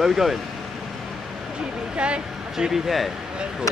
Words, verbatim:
Where are we going? G B K. G B K? Cool.